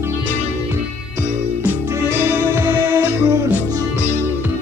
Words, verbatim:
(no speech)